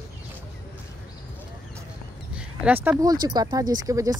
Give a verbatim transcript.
रास्ता भूल चुका था, जिसकी वजह